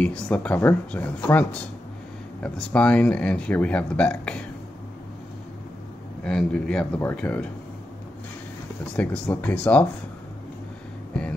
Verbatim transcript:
slip cover. So we have the front, we have the spine, and here we have the back. And we have the barcode. Let's take the slipcase off.